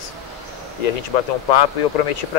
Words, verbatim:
E a gente bateu um papo e eu prometi para